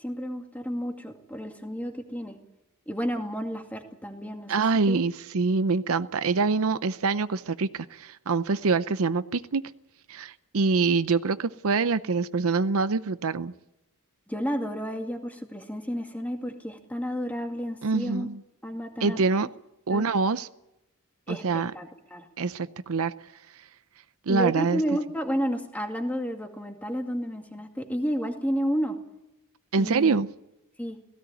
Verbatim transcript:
Siempre me gustaron mucho por el sonido que tiene. Y bueno, Mon Laferte también, no sé si te Ay, gusta. sí, me encanta. Ella vino este año a Costa Rica a un festival que se llama Picnic y yo creo que fue la que las personas más disfrutaron. Yo la adoro a ella por su presencia en escena y porque es tan adorable en sí, es un Ujú. alma tan Y tiene una artística, voz, o sea, espectacular. espectacular. Y La lo otro verdad que es me que sí. gusta, bueno, nos, hablando de documentales donde mencionaste, ella igual tiene uno. ¿En serio? Y sí,